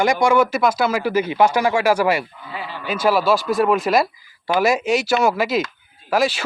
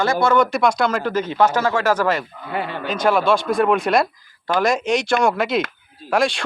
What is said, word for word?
তাহলে পরবর্তী পাঁচটা আমরা একটু দেখি, পাঁচটা না কয়টা আছে ভাই? ইনশাআল্লাহ দশ পিসের বলছিলেন, তাহলে এই চমক নাকি? তাহলে